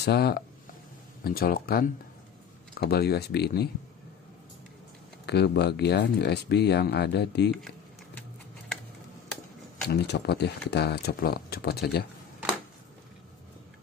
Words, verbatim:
bisa mencolokkan kabel U S B ini ke bagian U S B yang ada di ini. Copot ya, kita coplok copot saja.